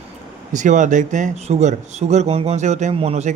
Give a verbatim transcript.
इसके बाद देखते हैं शुगर शुगर कौन कौन से होते हैं। मोनोसेकेराइड